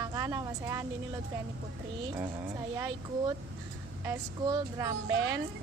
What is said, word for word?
Nama saya Andini Lutfiani Putri. Uh-huh. Saya ikut eskul drum band